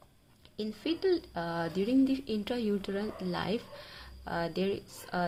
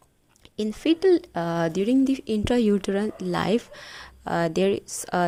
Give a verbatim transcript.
In fetal, uh, during the intrauterine life, uh, there is uh,